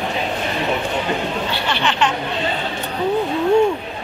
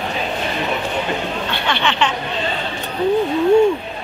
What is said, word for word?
Uhul.